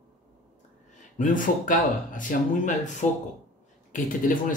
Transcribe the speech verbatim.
No enfocaba, hacía muy mal foco, que este teléfono